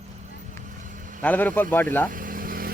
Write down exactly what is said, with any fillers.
నలభై రూపాయలు బాటిలా?